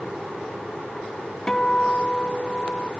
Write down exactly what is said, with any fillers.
(no speech)